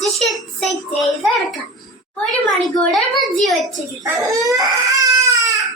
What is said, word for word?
Set ചെയ്തെടുക്കാം. ഒരു മണിക്കൂർ ഫ്രിഡ്ജിൽ വെച്ചിട്ട്